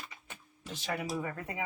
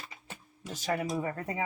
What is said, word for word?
I'm just trying to move everything out.